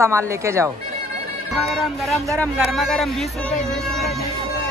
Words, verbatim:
सामान लेके जाओ। गरम गरम गरम गरमा गरम बीस रुपए बीस रुपए।